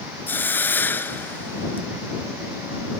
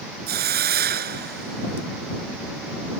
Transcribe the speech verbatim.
(no speech)